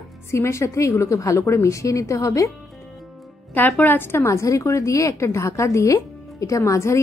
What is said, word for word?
সিমের সাথে এগুলোকে ভালো করে মিশিয়ে নিতে হবে। তারপর আঁচটা মাঝারি করে দিয়ে একটা ঢাকা দিয়ে এটা মাঝারি